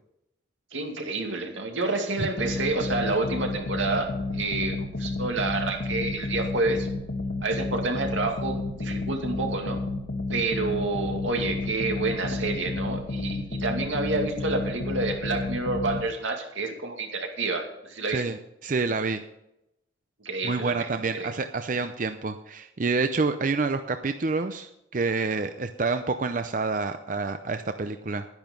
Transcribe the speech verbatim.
Qué increíble, ¿no? Yo recién la empecé, o sea, la última temporada, eh, justo la arranqué el día jueves. A veces por temas de trabajo dificulta un poco, ¿no? Pero, oye, qué buena serie, ¿no? Y, y también había visto la película de Black Mirror Bandersnatch, que es como que interactiva. No sé si la viste. Sí, sí, la vi. Muy Increíble buena también, también, increíble. hace, hace ya un tiempo. Y de hecho hay uno de los capítulos que está un poco enlazada a, a esta película.